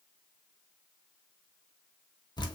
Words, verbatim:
(no speech)